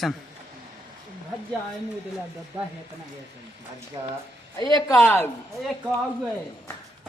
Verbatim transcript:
भज्जा एनु दिला दद्दा है तना ये भज्जा एक आग एक आग है